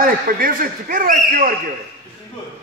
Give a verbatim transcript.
Алик, побежи, теперь раздергивай.